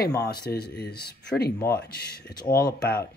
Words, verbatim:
Masters is pretty much, it's all about